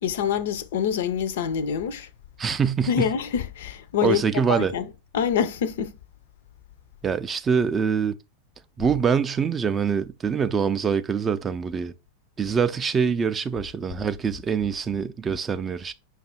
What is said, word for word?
İnsanlar da onu zengin zannediyormuş. Meğer voley Oysa ki var ya. yaparken. Aynen. Ya işte e, bu ben şunu diyeceğim hani dedim ya doğamıza aykırı zaten bu diye. Bizde artık şey yarışı başladı. Hani herkes en iyisini gösterme yarışı.